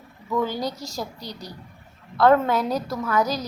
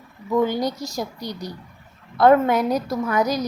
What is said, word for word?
बोलने की शक्ति दी और मैंने तुम्हारे लिए